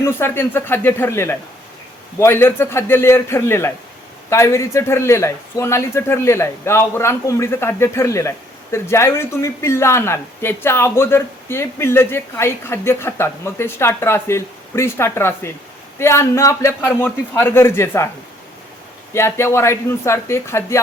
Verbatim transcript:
नुसार त्यांचं खाद्य ठरलेलं आहे. बॉयलरचं खाद्य लेअर ठरलेलं आहे, कावेरीचं ठरलेलं आहे, सोनालीचं ठरलेलं आहे, गावरान कोंबडीचं खाद्य ठरलेलं आहे. तर ज्यावेळी तुम्ही पिल्लं आणाल त्याच्या अगोदर ते पिल्लं जे काही खाद्य खातात, मग ते स्टार्टर असेल, प्री स्टार्टर असेल, ते आणणं आपल्या फार्मवरती फार गरजेचं आहे. त्या त्या व्हरायटीनुसार ते खाद्य